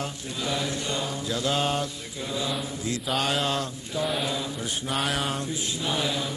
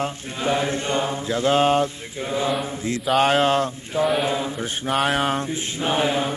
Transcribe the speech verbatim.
जगत हिताय कृष्णाय